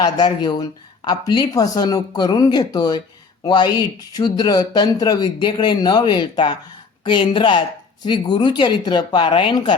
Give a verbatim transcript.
आधार घेऊन आपली फसवणूक करून घेतोय. वाईट शूद्र तंत्र विद्येकडे न वेळता केंद्रात श्री गुरुचरित्र पारायण करा.